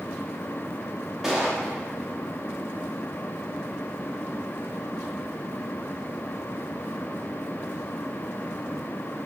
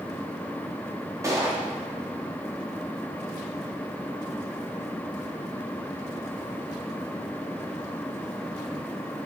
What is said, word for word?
(no speech)